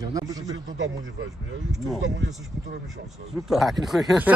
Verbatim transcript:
No, myślę, że do domu nie weźmie. Już tu no. w domu nie jesteś półtora miesiąca. No tak, no ja...